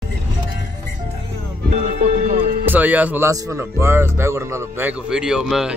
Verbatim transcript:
So yeah, it's Velocity from the Bars, back with another banger video, man.